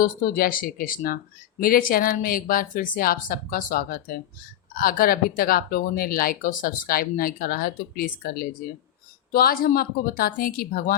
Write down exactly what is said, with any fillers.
दोस्तों जय श्री कृष्णा। मेरे चैनल में एक बार फिर से आप सबका स्वागत है। अगर अभी तक आप लोगों ने लाइक और सब्सक्राइब नहीं करा है तो प्लीज़ कर लीजिए। तो आज हम आपको बताते हैं कि भगवान